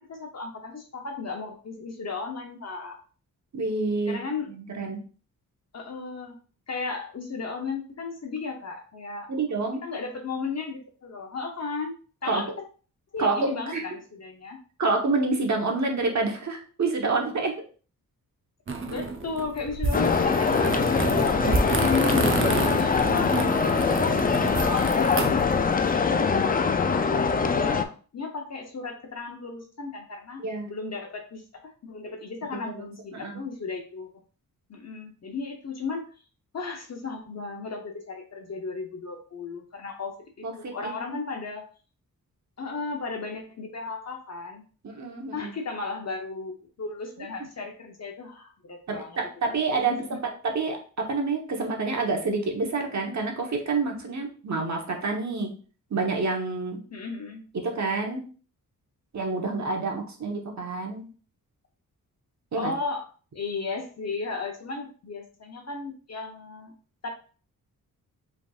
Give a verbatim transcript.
kita satu angkatan tuh sepakat nggak mau wisuda online, Kak. Wih, karena kan keren. Uh, uh, kayak wisuda online kan sedih ya, Kak. Kayak sedih dong. Kita nggak dapet momennya gitu loh. Heeh kan. Kalau kita kalau aku banget kan wisudanya. Kalau aku mending sidang online daripada wisuda online. Betul, kayak wisuda nya pakai surat keterangan lulusan kan, karena yeah. belum dapat apa belum dapat ijazah karena belum sidang tuh wisuda itu. Mm-mm. Jadi ya itu cuman wah susah banget waktu itu cari kerja dua ribu dua puluh karena COVID itu. COVID orang-orang kan pada uh, pada banyak di P H K kan. Mm-hmm. Nah kita malah baru lulus dan harus cari kerja itu. Tapi, tapi ada kesempat tapi apa namanya kesempatannya agak sedikit besar kan, karena COVID kan maksudnya maaf maaf kata nih banyak yang mm-hmm. itu kan yang udah nggak ada maksudnya gitu kan ya oh kan? Iya sih, cuman biasanya kan yang